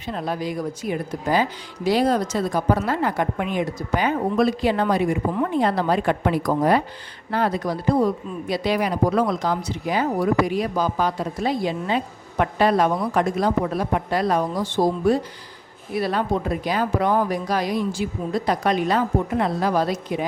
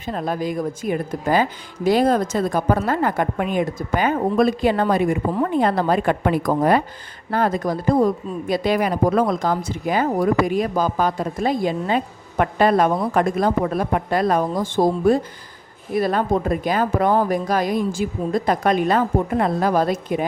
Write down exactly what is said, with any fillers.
நல்லா வேக வச்சு எடுத்துப்பேன். வேக வச்சதுக்கப்புறம் தான் நான் கட் பண்ணி எடுத்துப்பேன். உங்களுக்கு என்ன மாதிரி விருப்பமோ நீங்கள் அந்த மாதிரி கட் பண்ணிக்கோங்க. நான் அதுக்கு வந்துட்டு ஒரு தேவையான பொருளை உங்களுக்கு காமிச்சிருக்கேன். ஒரு பெரிய பா பாத்திரத்தில் எண்ணெய், பட்டை, லவங்கம், கடுகுலாம் போடலை, பட்டை, லவங்கம், சோம்பு இதெல்லாம் போட்டிருக்கேன். அப்புறம் வெங்காயம், இஞ்சி, பூண்டு, தக்காளிலாம் போட்டு நல்லா வதக்கிறேன்.